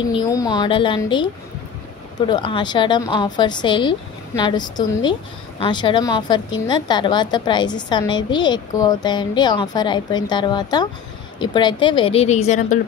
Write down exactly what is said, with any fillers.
New model అండి. ఇప్పుడు ఆషాఢం offer sale నడుస్తుంది. ఆషాఢం ఆఫర్ కింద తర్వాత ప్రైజెస్ అనేది ఎక్కువ అవుతాయండి ఆఫర్ అయిపోయిన తర్వాత. ఇప్పుడైతే వెరీ రీజనబుల్